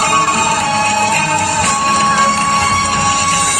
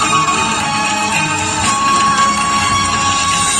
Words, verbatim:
(no speech)